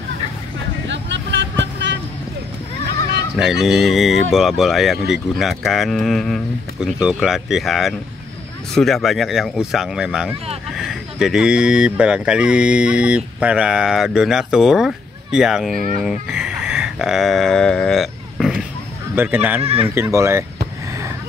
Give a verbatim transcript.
Nah, ini bola-bola yang digunakan untuk latihan. Sudah banyak yang usang memang. Jadi barangkali para donatur yang uh, berkenan mungkin boleh